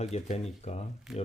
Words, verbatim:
하게 되니까